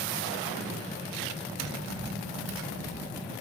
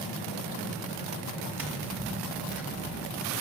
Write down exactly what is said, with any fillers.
(no speech)